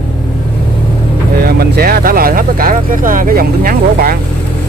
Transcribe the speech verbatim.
thì mình sẽ trả lời hết tất cả các cái dòng tin nhắn của các bạn.